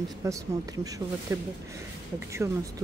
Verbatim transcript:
Посмотрим, что в АТБ. Так, что у нас тут?